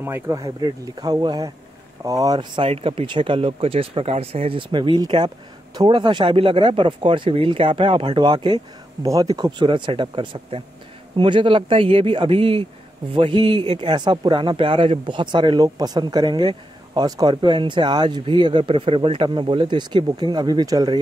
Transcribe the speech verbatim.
Micro hybrid लिखा हुआ है और साइड का पीछे का लुक कुछ इस प्रकार से है, जिसमें व्हील कैप थोड़ा सा शाबी लग रहा है, पर ऑफ कोर्स ये व्हील कैप है, आप हटवा के बहुत ही खूबसूरत सेटअप कर सकते हैं। तो मुझे तो लगता है ये भी अभी वही एक ऐसा पुराना प्यार है जो बहुत सारे लोग पसंद करेंगे, और स्कॉर्पियो एन से आज भी अगर प्रेफरेबल टर्म में बोले तो इसकी बुकिंग अभी भी चल रही है।